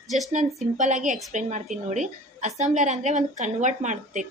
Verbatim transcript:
Just ನಾನು simple ಆಗಿ explain ಮಾಡ್ತೀನಿ ನೋಡಿ. ಅಸೆಂಬ್ಲರ್ ಅಂದರೆ ಒಂದು ಕನ್ವರ್ಟ್ ಮಾಡುತ್ತೆ